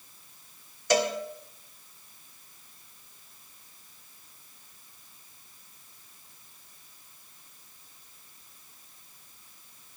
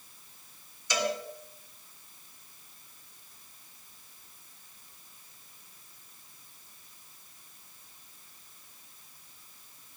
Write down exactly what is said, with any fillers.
(no speech)